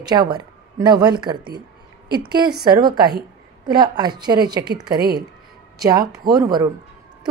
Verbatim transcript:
त्याच्यावर नवल करतील. इतके सर्व काही तुला आश्चर्यचकित करेल ज्या फोनवरून